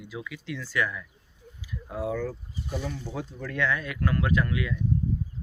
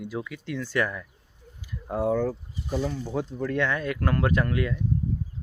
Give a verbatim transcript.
जो की तीनशे आहे और कलम बहुत बढ़िया है, एक नंबर चांगली आहे।